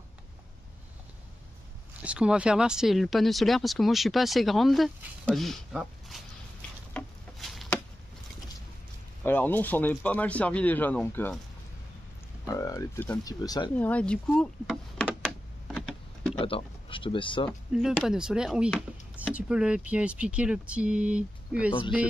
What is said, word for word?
Ce qu'on va faire voir, c'est le panneau solaire parce que moi je suis pas assez grande. Vas-y. Ah. Alors nous on s'en est pas mal servi déjà, donc euh, voilà, elle est peut-être un petit peu sale. Ouais, du coup. Attends, je te baisse ça. Le panneau solaire, oui. Si tu peux le, puis expliquer le petit U S B. Attends,